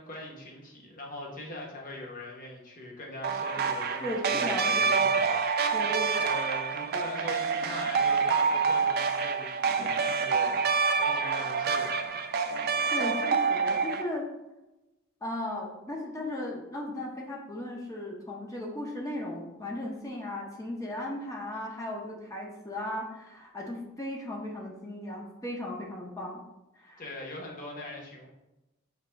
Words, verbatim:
观影群体，然后接下来才会有人愿意去更加深入的了解。呃，不能说是批判，就是大部分的嗯，确实，就是呃，但是但是让子弹飞它不论是从这个故事内容完整性啊、情节安排啊，还有这个台词啊，啊都非常非常的经典，非常非常的棒。对，有很多耐人寻